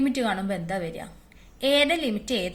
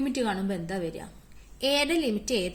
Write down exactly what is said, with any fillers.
Limit കാണുമ്പോൾ എന്താ വരിക? എയുടെ ലിമിറ്റ് ഏത്?